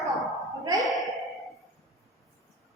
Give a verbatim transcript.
Alright?